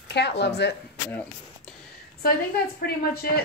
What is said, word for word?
Cat loves so, it. Yeah. So I think that's pretty much it.